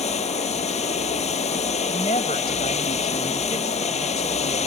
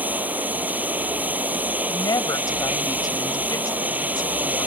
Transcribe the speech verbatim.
Never did I need to indicate